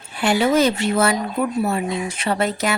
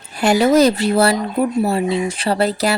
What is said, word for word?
Hello everyone, good morning. সবাই কেমন